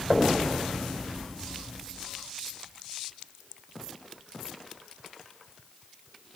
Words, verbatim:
(no speech)